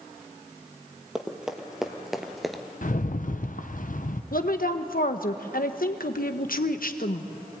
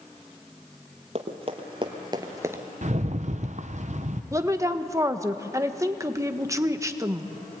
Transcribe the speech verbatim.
Let me down farther, and I think I'll be able to reach them.